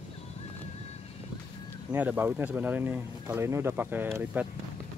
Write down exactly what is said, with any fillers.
Ini ada bautnya sebenarnya nih. Kalau ini udah pakai lipet.